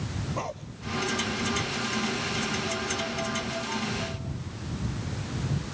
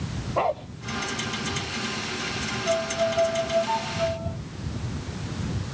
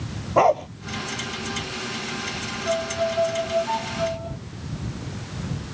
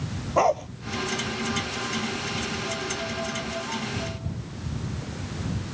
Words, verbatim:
(no speech)